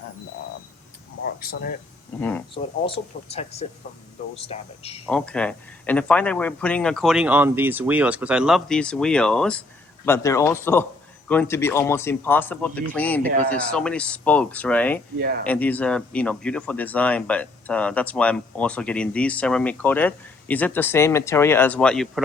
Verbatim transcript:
and um, marks on it. Mm-hmm. So it also protects it from those damage. Okay. And the fact that we're putting a coating on these wheels, because I love these wheels, but they're also going to be almost impossible to clean because yeah. there's so many spokes, right? Yeah. And these are, you know, beautiful design, but uh, that's why I'm also getting these ceramic coated. Is it the same material as what you put